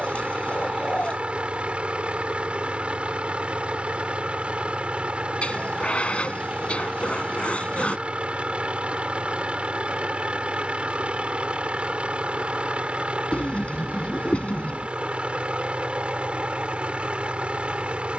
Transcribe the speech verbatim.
(no speech)